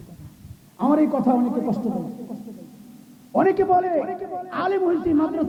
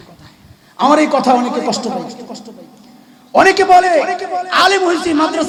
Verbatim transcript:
আমার এই কথা অনেকে কষ্ট পায়। অনেকে বলে আলেম হইছি মাদ্রাসা